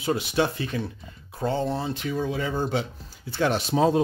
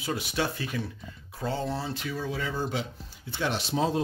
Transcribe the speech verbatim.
sort of stuff he can crawl onto or whatever, but it's got a small little